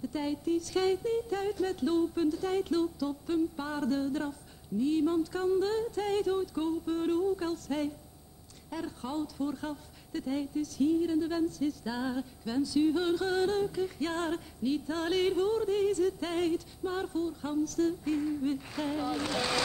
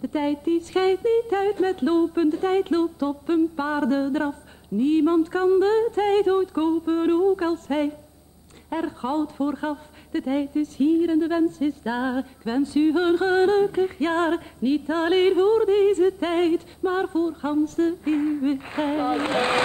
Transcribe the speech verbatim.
De tijd die scheidt niet uit met lopen, de tijd loopt op een paardendraf. Niemand kan de tijd ooit kopen, ook als hij er goud voor gaf. De tijd is hier en de wens is daar. Ik wens u een gelukkig jaar. Niet alleen voor deze tijd, maar voor gans de eeuwigheid.